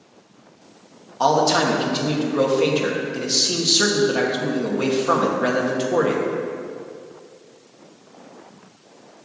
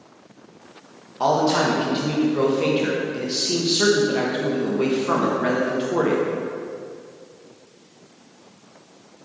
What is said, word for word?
All the time it continued to grow fainter, and it seemed certain that I was moving away from it rather than toward it.